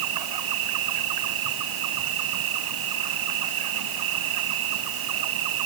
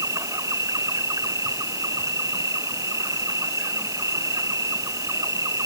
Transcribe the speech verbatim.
(no speech)